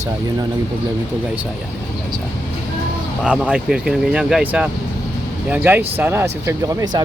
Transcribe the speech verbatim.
So, yun na naging problema ito guys. Ayan, guys ha. Baka maka-experience ka ng ganyan guys ha. Yan guys, sana subscribe nyo kami.